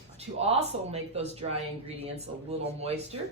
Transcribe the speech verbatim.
to also make those dry ingredients a little moister,